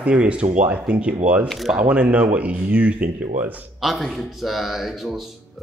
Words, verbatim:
theory as to what I think it was, yeah. but I want to know what you think it was. I think it's uh, exhaust.